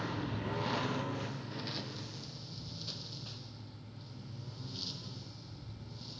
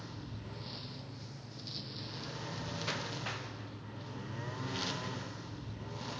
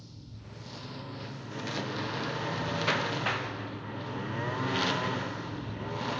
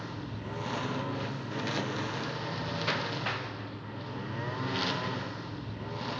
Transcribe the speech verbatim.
(no speech)